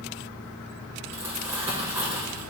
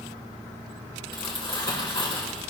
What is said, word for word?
(no speech)